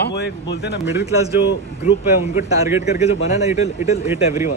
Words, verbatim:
वो एक बोलते हैं ना मिडिल क्लास जो ग्रुप है उनको टारगेट करके जो बना ना, it will it will hit everyone.